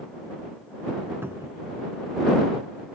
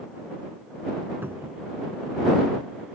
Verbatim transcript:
(no speech)